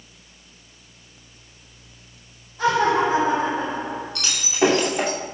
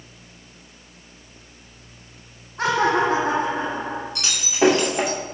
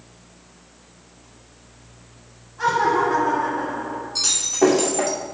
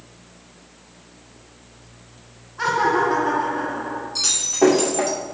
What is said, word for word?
(no speech)